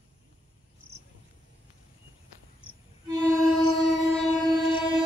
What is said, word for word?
(no speech)